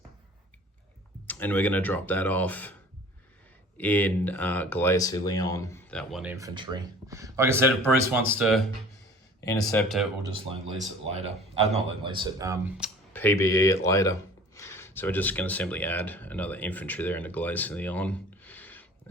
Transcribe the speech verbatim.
And we're going to drop that off in uh, Galeas-sur-Lyon, that one infantry. Like I said, if Bruce wants to intercept it, we'll just lend lease it later. Uh, not lend lease it, um, P B E it later. So we're just going to simply add another infantry there into Galeas-sur-Lyon.